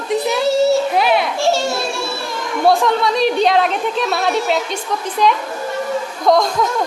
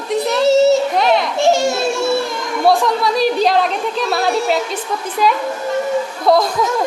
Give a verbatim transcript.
করতেছে হ্যাঁ মুসলমানি বিয়ার আগে থেকে মাহাদি প্র্যাকটিস করতেছে